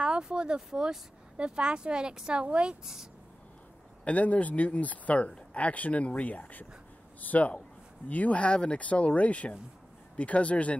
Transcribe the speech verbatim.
powerful the force, the faster it accelerates. And then there's Newton's third, action and reaction. So you have an acceleration because there's an